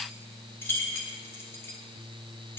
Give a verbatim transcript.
(no speech)